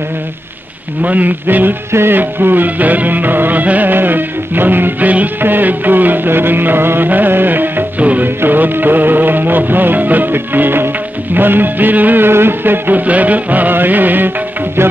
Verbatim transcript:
मंजिल से गुजरना है, मंजिल से गुजरना है, सोचो तो मोहब्बत की मंजिल से गुजर आए। जब